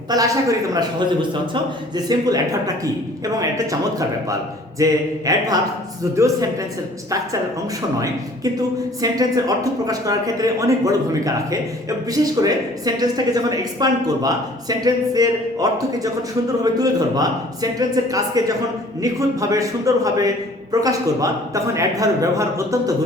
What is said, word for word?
তাহলে আশা করি তোমরা সহজে বুঝতে পারছো যে সিম্পল অ্যাডভার্বটা কি এবং একটা চমৎকার ব্যাপার যে অ্যাডভার্ব যদিও সেন্টেন্সের স্ট্রাকচারের অংশ নয় কিন্তু সেন্টেন্সের অর্থ প্রকাশ করার ক্ষেত্রে অনেক বড় ভূমিকা রাখে এবং বিশেষ করে সেন্টেন্সটাকে যখন এক্সপান্ড করবা, সেন্টেন্সের অর্থকে যখন সুন্দরভাবে তুলে ধরবা, সেন্টেন্সের কাজকে যখন নিখুঁতভাবে সুন্দরভাবে প্রকাশ করবা, তখন অ্যাডভার্বের ব্যবহার অত্যন্ত